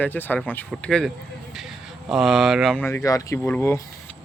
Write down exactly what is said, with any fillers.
আছে সাড়ে পাঁচ ফুট, ঠিক আছে। আর আপনাদেরকে আর কি বলবো,